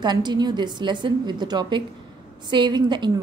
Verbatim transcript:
Continue this lesson with the topic Saving the Inverse.